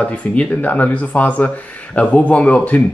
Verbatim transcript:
definiert in der Analysephase, äh, wo wollen wir überhaupt hin?